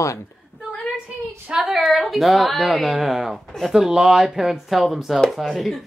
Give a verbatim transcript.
on. They'll entertain each other. It'll be no, fine. No, no, no, no. That's a lie parents tell themselves, honey.